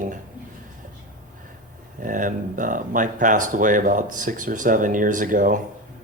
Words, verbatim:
And uh, Mike passed away about six or seven years ago.